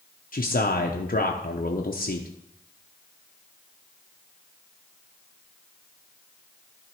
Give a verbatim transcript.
She sighed and dropped onto a little seat.